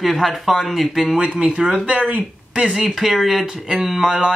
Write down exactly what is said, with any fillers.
you've had fun, you've been with me through a very busy period in my life.